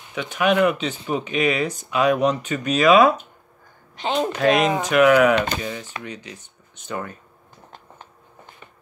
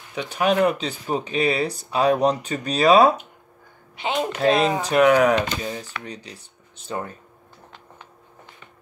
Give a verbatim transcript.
The title of this book is I Want to Be a Painter. Painter. Okay, let's read this story.